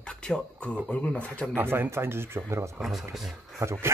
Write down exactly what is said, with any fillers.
탁 튀어 그 얼굴만 살짝 내면 아, 사인, 사인 주십시오. 내려가서 아, 가져올게.